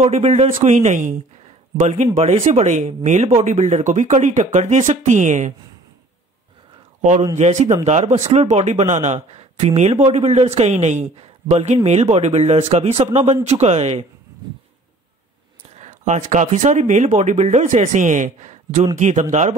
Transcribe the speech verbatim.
Body builders को ही नहीं बल्कि बड़े से बड़े मेल बॉडी बिल्डर को भी कड़ी टक्कर दे सकती हैं। और उन जैसी दमदार मस्कुलर बॉडी बनाना फीमेल बॉडी बिल्डर्स का ही नहीं बल्कि मेल बॉडी बिल्डर्स का भी सपना बन चुका है। आज काफी सारे मेल बॉडी बिल्डर्स ऐसे हैं जो उनकी दमदार